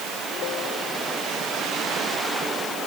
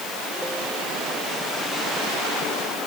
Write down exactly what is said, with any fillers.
(no speech)